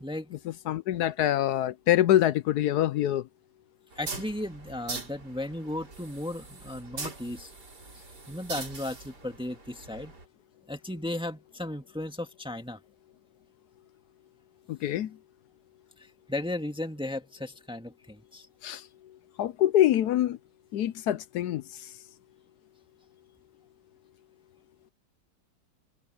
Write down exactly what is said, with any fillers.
Like this is something that uh, terrible that you could ever hear. Actually, uh, that when you go to more uh, northeast, you know, the Arunachal Pradesh this side, actually they have some influence of China. Okay. That is the reason they have such kind of things. How could they even eat such things?